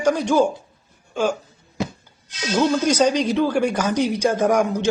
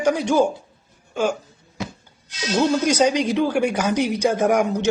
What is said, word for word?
તમે જુઓ ગૃહમંત્રી સાહેબે કીધું કે ભાઈ ગાંધી વિચારધારા મુજબ